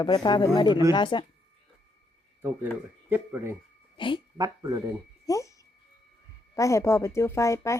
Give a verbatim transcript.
ไปพาเพิ่นมาดินน้ำลาวซะตกเลยเจ็บเลยเฮ้ยบัดเลยเด่นเฮ้ยไปให้พ่อไปจูไฟไป